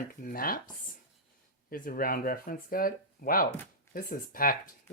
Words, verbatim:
Maps. Here's a round reference guide. Wow, this is packed.